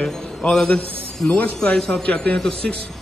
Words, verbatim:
और अगर lowest price आप चाहते हैं तो सिक्स